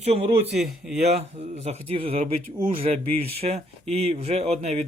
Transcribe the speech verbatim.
В цьому році я захотів зробити уже більше і вже одне від